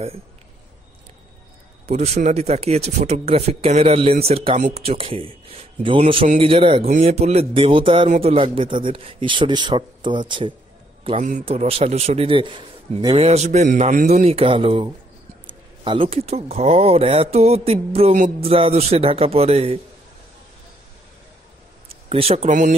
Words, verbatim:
পুরুষ নারী তাকিয়েছে ফটোগ্রাফিক ক্যামেরার লেন্সের কামুক চোখে। যৌন সঙ্গী যারা ঘুমিয়ে পড়লে দেবতার মতো লাগবে তাদের, ঈশ্বরের শর্ত আছে। ক্লান্ত রসালো শরীরে নেমে আসবে নান্দনিক আলো। আলোকিত ঘর এত তীব্র মুদ্রা আদর্শে ঢাকা পড়ে। কৃষক রমণী